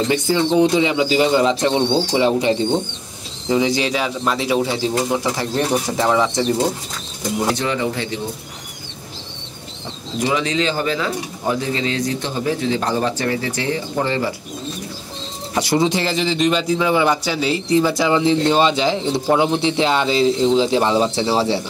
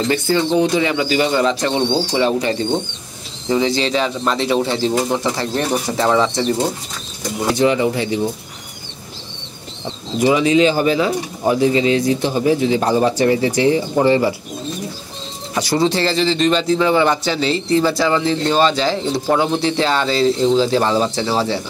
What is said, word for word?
Maximum কবুতরে আমরা দুইবার করে বাচ্চা করবো, করে উঠাই দিব। যেমন এই যে এটার মাদিটা উঠাই দিব, নটটা থাকবে, নটটাতে আবার বাচ্চা দিব, জোড়াটা উঠাই দিব। জোড়া নিলে হবে না, ওদেরকে রেস দিতে হবে যদি ভালো বাচ্চা পেতে চাই পরের বার। আর শুরু থেকে যদি দুইবার তিনবার করে বাচ্চা নেই, তিনবার চারবার নেওয়া যায়, কিন্তু পরবর্তীতে আর এগুলা দিয়ে ভালো বাচ্চা নেওয়া যায় না।